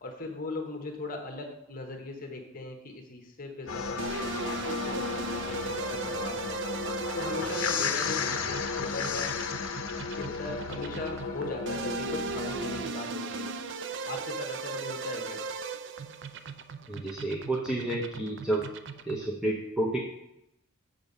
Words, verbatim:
और फिर वो लोग मुझे थोड़ा अलग नज़रिए से देखते हैं कि इस इससे पिज़्ज़ा बनाना तो हमेशा से मेरा जो माइंडसेट होता है पिज़्ज़ा हमेशा हो जाता है जब भी कोई खाने-पीने की बात होती है। आपके साथ ऐसा कभी होता है क्या? तो जैसे एक और चीज़ है कि जब जैसे प्रे प्रोटीन